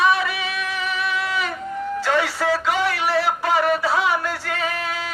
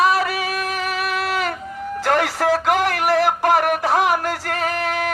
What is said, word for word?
जैसे गईले प्रधान जी